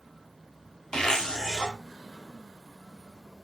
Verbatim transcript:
(no speech)